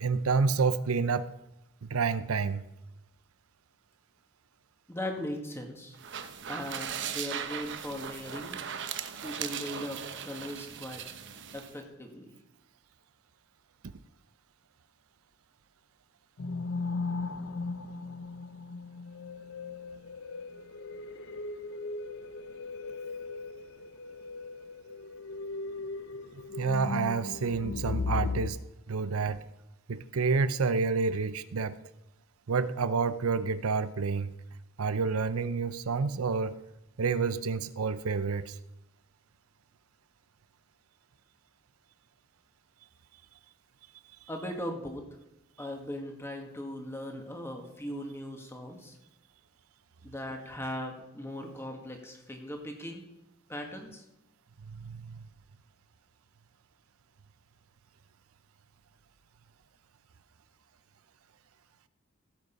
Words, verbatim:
in terms of cleanup drying time. That makes sense. And they are great for layering. You can build up colors quite effectively. Yeah, I have seen some artists do that. It creates a really rich depth. What about your guitar playing? Are you learning new songs or revisiting old favorites? A bit of both. I've been trying to learn a few new songs that have more complex finger picking patterns.